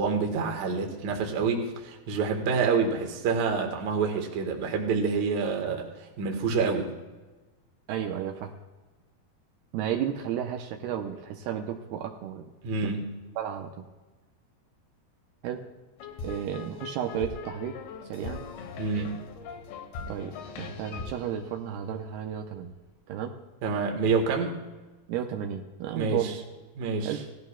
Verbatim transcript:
القوام بتاعها اللي تتنفش قوي مش بحبها قوي، بحسها طعمها وحش كده. بحب اللي هي المنفوشة قوي. ايوه ايوه فاهم. ما هي دي بتخليها هشه كده وتحسها بتدوب في بقك امم وبلع على طول. حلو. إيه نخش على طريقه التحضير سريعا. امم طيب انت هتشغل الفرن على درجه حراره مية وتمانين. تمام. تمام. مية وكام؟ مية وتمانين. لا ماشي متوسط. حلو. ماشي.